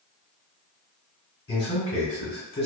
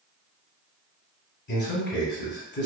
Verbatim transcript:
In some cases, this